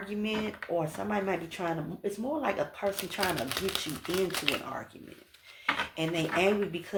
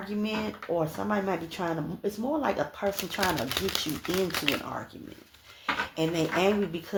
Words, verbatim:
argument, or somebody might be trying to, it's more like a person trying to get you into an argument. And they angry because